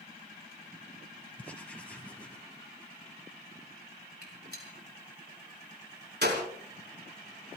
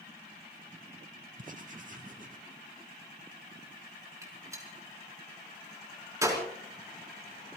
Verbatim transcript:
(no speech)